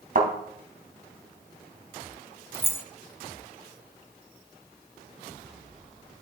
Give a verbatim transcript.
(no speech)